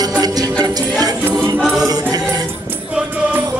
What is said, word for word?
katikati ya nyumba.